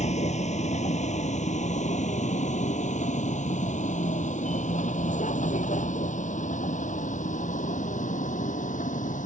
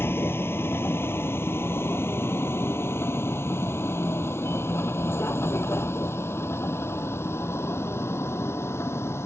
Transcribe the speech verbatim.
Stop requested.